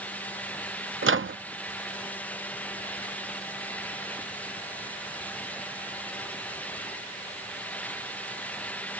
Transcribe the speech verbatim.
(no speech)